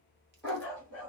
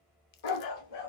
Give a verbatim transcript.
(no speech)